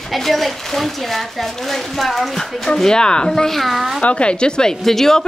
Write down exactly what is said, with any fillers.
And they're like pointing at them. They're like my army figures. Yeah. In my house. Okay, just wait. Did you open